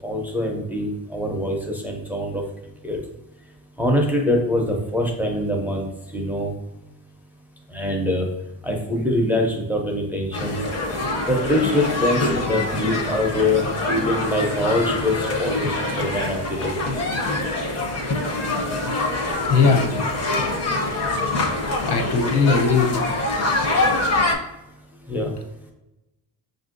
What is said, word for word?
also empty, our voices and sound of crickets. Honestly, that was the first time in the months, you know, and uh, I fully relaxed without any tensions. The trips with friends in the beach are where feeling like all stress always in one of the days. Yeah, I totally agree. Yeah.